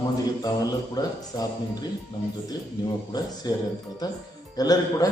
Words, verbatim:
ನಮ್ಮೊಂದಿಗೆ ತಾವೆಲ್ಲರೂ ಕೂಡ ಸಾಥ್ ನೀಡ್ರಿ, ನಮ್ಮ ಜೊತೆ ನೀವು ಕೂಡ ಸೇರಿ ಅಂತ ಹೇಳ್ತಾ ಎಲ್ಲರಿಗೂ ಕೂಡ